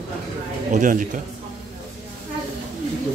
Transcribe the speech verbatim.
어디 앉을까요?